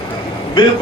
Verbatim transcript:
बिल्कुल